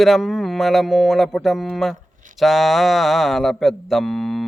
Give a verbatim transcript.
రమ్మల మూలపుటమ్మ చాలా పెద్దమ్మ.